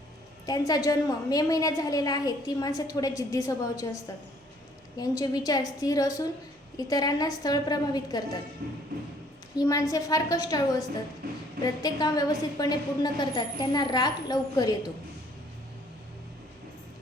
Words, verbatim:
त्यांचा जन्म मे महिन्यात झालेला आहे, ती माणसं थोड्या जिद्दी स्वभावाची असतात. यांचे विचार स्थिर असून इतरांना स्थळ प्रभावित करतात. ही माणसे फार कष्टाळू असतात. प्रत्येक काम व्यवस्थितपणे पूर्ण करतात. त्यांना राग लवकर येतो.